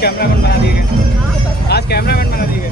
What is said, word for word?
Cameraman बना दिए गए, आज कैमरामैन बना दिए गए।